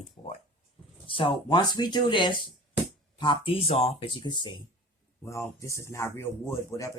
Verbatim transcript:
for it. So once we do this, pop these off, as you can see. Well, this is not real wood, whatever.